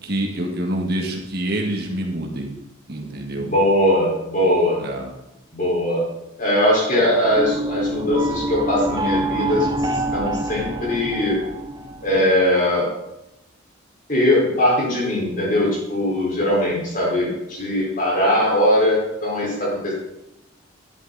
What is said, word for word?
que eu, eu não deixo que eles me mudem, entendeu? Boa, boa, é. boa. É, eu acho que as, as mudanças que eu faço na minha vida estão sempre é, eu, partem de mim, entendeu? Tipo, geralmente, sabe? De parar, olha, então isso está acontecendo.